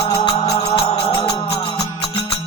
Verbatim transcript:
(no speech)